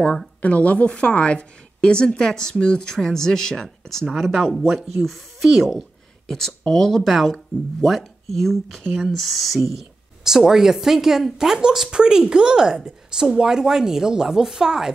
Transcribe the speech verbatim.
Or in a level five isn't that smooth transition. It's not about what you feel. It's all about what you can see. So are you thinking, that looks pretty good, so why do I need a level five?